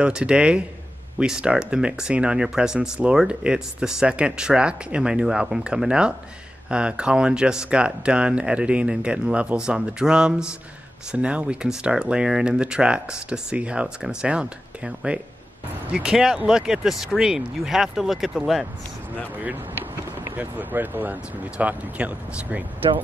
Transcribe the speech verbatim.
So today we start the mixing on Your Presence, Lord. It's the second track in my new album coming out. Uh, Colin just got done editing and getting levels on the drums, so now we can start layering in the tracks to see how it's going to sound. Can't wait. You can't look at the screen. You have to look at the lens. Isn't that weird? You have to look right at the lens. When you talk, you can't look at the screen. Don't